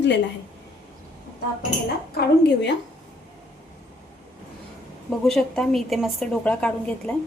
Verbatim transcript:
शिजलेला आहे. आता आपण याला काढून घेऊया. बघू शकता मी इथे मस्त ढोकळा काढून घेतलाय.